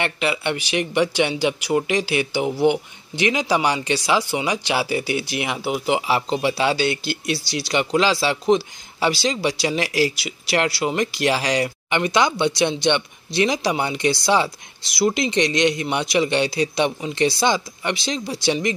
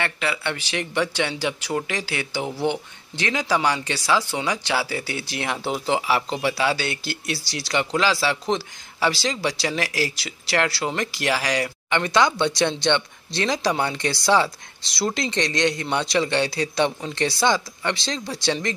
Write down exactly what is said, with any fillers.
Actor Abhishek Bachchan जब छोटे थे तो वो जीनत अमान के साथ सोना चाहते थे। जी हाँ दोस्तों, आपको बता दें कि इस चीज़ का खुलासा खुद अभिषेक बच्चन ने एक चैट शो में किया है। अमिताभ बच्चन जब जीनत अमान के साथ शूटिंग के लिए हिमाचल गए थे तब उनके साथ अभिषेक बच्चन भी